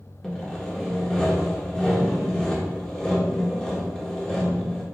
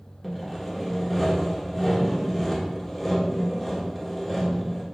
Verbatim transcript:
(no speech)